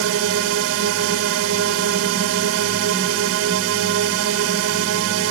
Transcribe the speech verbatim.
(no speech)